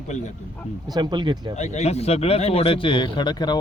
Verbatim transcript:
sample घेतो sample घेतले सगळ्याच ओढ्याचे खडखेरा